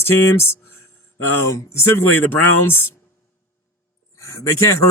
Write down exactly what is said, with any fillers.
teams, um, specifically the Browns. They can't hurt